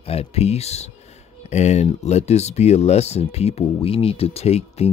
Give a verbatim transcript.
at peace. And let this be a lesson, people. We need to take things